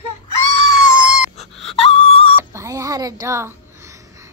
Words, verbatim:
I had a doll.